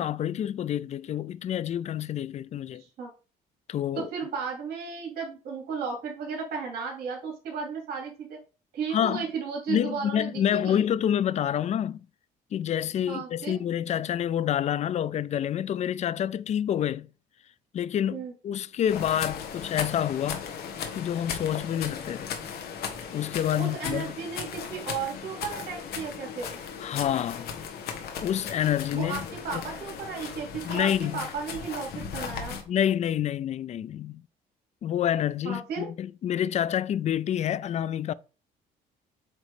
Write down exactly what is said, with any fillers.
काँप रही थी उसको देख देख के, वो इतने अजीब ढंग से देख रही थी मुझे। अच्छा। तो तो फिर बाद में जब उनको लॉकेट वगैरह पहना दिया तो उसके बाद में सारी चीजें ठीक हो हाँ, गई, फिर वो चीज नहीं दोबारा मैं उन्हें मैं दिखने वही लगी? तो तुम्हें बता रहा हूँ ना, कि जैसे हाँ जैसे ही फिर। मेरे चाचा ने वो डाला ना लॉकेट गले में, तो मेरे चाचा तो ठीक हो गए। लेकिन हम्म। उसके बाद कुछ ऐसा हुआ कि जो हम सोच भी नहीं सकते थे। उसके बाद उस में एनर्जी ने किसी और के ऊपर अटैक किया क्या फिर? हाँ, उस एनर्जी वो ने, आपके पापा के ऊपर आई थी? फिर तो आपके नहीं पापा ने ही लॉकेट बनाया। नहीं नहीं नहीं नहीं नहीं नहीं, वो एनर्जी हाँ फिर। मेरे चाचा की बेटी है अनामिका।